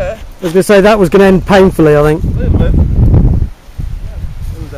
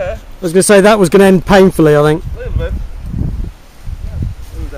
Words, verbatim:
I was going to say that was going to end painfully, I think. A little bit.